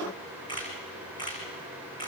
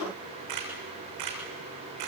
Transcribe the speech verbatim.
(no speech)